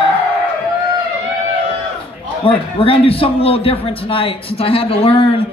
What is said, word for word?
We're, we're gonna do something a little different tonight, since I had to learn